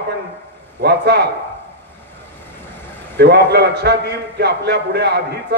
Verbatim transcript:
आपण वाचाल तेव्हा आपल्या लक्षात येईल की आपल्या पुढे आधीचा